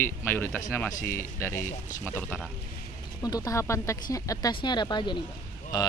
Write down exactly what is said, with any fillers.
mayoritasnya masih dari Sumatera Utara. Untuk tahapan tesnya, tesnya ada apa aja nih, Pak?